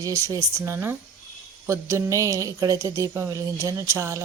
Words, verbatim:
చేసి వేస్తున్నాను. పొద్దున్నే ఇక్కడైతే దీపం వెలిగించాను. చాలా